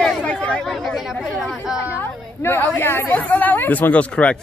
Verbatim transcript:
Right, right, okay, now put it on. Uh, no, oh, yeah, let's go that way. This one goes correct.